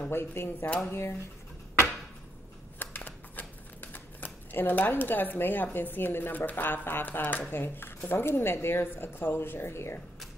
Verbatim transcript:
wait things out here. And a lot of you guys may have been seeing the number five five five, okay? Because I'm getting that there's a closure here.